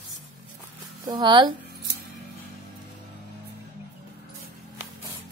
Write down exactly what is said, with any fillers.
तो हाल